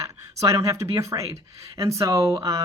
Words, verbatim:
so I don't have to be afraid. And so, um,